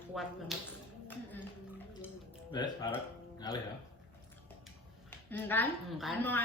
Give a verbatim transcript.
kuat banget. Mm-mm. Beres, parek, ngalih ya. Hmm, kan? Hmm, kan?